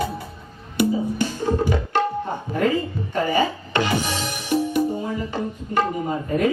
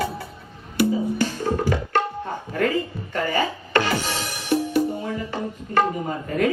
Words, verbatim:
Ready कळ्या तो म्हणलं तो चुकीची उडी मारते. रेडी